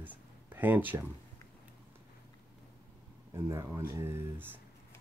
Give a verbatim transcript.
Pancham. And that one is